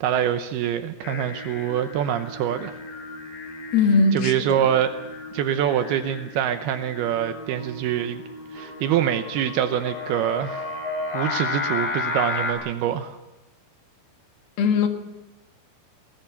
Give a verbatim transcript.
打打游戏、看看书都蛮不错的。嗯，就比如说，就比如说我最近在看那个电视剧，一一部美剧叫做那个《无耻之徒》，不知道你有没有听过？嗯，